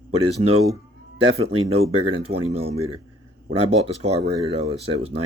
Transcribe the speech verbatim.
but it's no, definitely no bigger than twenty millimeter. When I bought this carburetor, though, it said it was